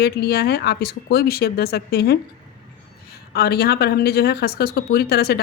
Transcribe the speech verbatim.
Shape लिया है, आप इसको कोई भी शेप दे सकते हैं। और यहाँ पर हमने जो है खसखस को पूरी तरह से